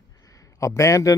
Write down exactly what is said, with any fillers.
abandoned